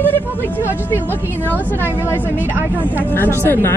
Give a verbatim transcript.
Public too, I'll just be looking and then all of a sudden I realize I made eye contact with somebody.